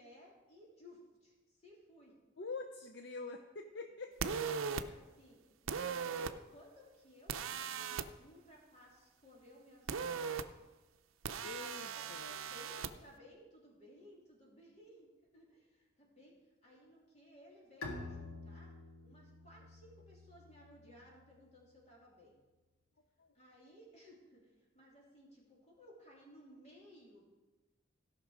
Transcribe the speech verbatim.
pé e juft. Se fui. Putz, grila. E quando que eu ultrapasso, correu, me ajuda. Tá bem? Tudo bem? Tudo bem? Tá bem? Aí no que ele veio juntar, umas quatro, cinco pessoas me arrodearam perguntando se eu tava bem. Aí, mas assim, tipo, como eu caí no meio